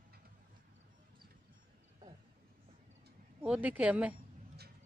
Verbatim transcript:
वो दिखे हमें।